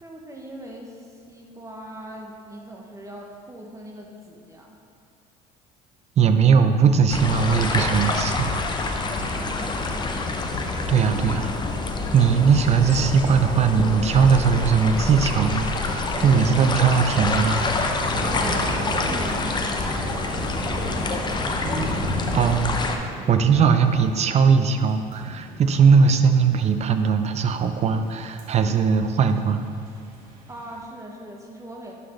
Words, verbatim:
是不是因为西瓜你总是要吐出那个籽呀？也没有无籽西瓜，我也不喜欢吃。对呀对呀，你你喜欢吃西瓜的话，你你挑的时候有什么技巧吗？就每次都挑到甜的吗？哦，我听说好像可以敲一敲，就听那个声音可以判断它是好瓜还是坏瓜。啊，是的，是的，其实我每